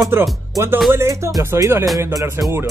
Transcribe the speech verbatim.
Monstruo, ¿cuánto duele esto? Los oídos le deben doler seguro.